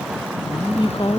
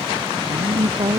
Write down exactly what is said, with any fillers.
Ini